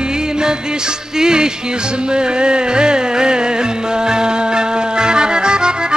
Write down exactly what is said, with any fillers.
είναι δυστυχισμένα.